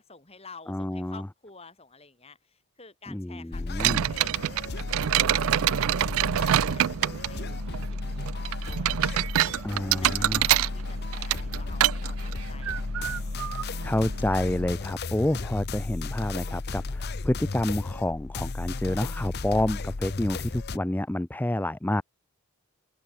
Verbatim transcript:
ส่งให้เราอ๋ส่งให้ครอบอ ครัวส่งอะไรอย่างเงี้ยคือกาอืรแชร์ครั้งเนี้ยมันม เป็นเหมือนแบบว่าเราได้แชร์ความรู้สึกในในในในสิ่งที่เราทำอะไรอย่างเงี้ยอ๋นั่นคืออ สิ่งที่จะแชร์ที่จะเอาให้น้องเข้าใจอะค่ะเข้าใจเลยครับโอ้พอจะเห็นภาพเลยครับกับพฤติกรรมของของการเจอเนาะข่าวปลอมกับ Fake News ที่ทุกวันเนี้ยมันแพร่หลายมาก